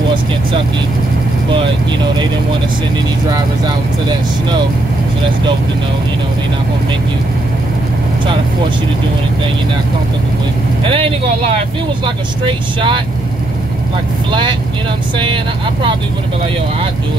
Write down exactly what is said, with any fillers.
towards Kentucky, but you know they didn't want to send any drivers out to that snow, so that's dope to know. You know they're not gonna make you try to force you to do anything you're not comfortable with. And I ain't even gonna lie, if it was like a straight shot, like flat, you know what I'm saying, I, I probably would have been like, yo, I'd do it.